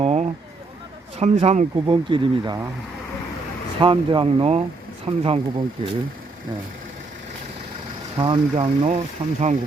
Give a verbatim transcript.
삼삼구 번 길입니다. 삼장로 삼삼구 번 길. 네. 삼장로 삼삼구